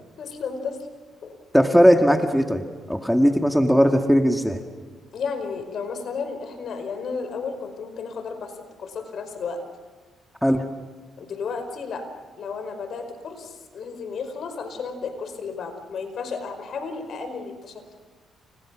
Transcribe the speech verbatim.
تسلم تسلم. طب فرقت معاكي في ايه طيب، او خليتك مثلا تغيري تفكيرك ازاي؟ يعني لو مثلا احنا، يعني انا الاول كنت ممكن اخد اربع ست كورسات في نفس الوقت. حلو. دلوقتي لا، لو انا بدأت كورس لازم يخلص علشان ابدأ الكورس اللي بعده، ما ينفعش، بحاول اقلل التشتت.